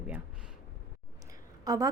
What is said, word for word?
आवा